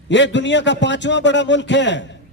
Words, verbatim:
ये दुनिया का पांचवा बड़ा मुल्क है।